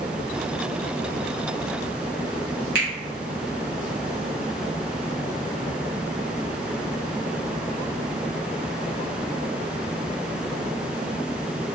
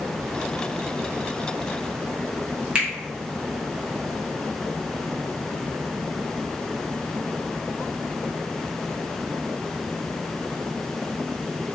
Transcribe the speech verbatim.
(no speech)